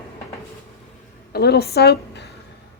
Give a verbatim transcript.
a little soap